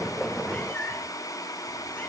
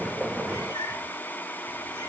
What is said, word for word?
(no speech)